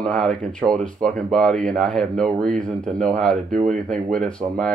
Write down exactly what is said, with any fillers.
know how to control this fucking body, and I have no reason to know how to do anything with it, so my